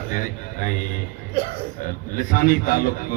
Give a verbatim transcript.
ऐं लिसानी तालुक़